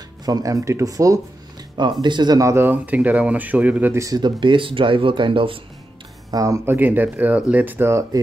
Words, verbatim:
from empty to full. Uh, this is another thing that I want to show you, because this is the base driver kind of um, again that uh, lets the